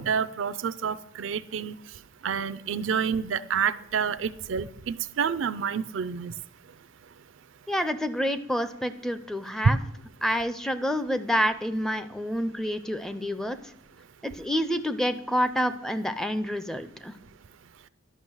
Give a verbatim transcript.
the process of creating and enjoying the act uh, itself. It's from a mindfulness. Yeah, that's a great perspective to have. I struggle with that in my own creative endeavors. It's easy to get caught up in the end result.